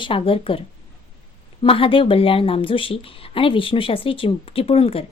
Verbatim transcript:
आगरकर, महादेव बल्लाळ नामजोशी आणि विष्णुशास्त्री चिम चिपळूणकर